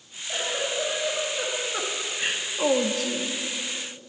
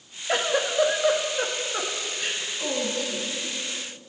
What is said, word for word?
Oh, geez.